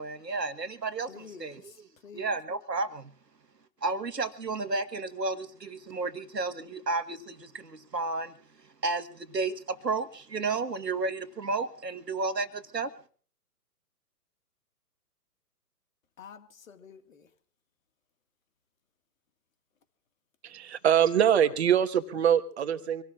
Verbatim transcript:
And yeah, and anybody else please, on stage. Please. Yeah, no problem. I'll reach out to you on the back end as well, just to give you some more details, and you obviously just can respond as the dates approach, you know, when you're ready to promote and do all that good stuff. Absolutely. Um, Nye, do you also promote other things?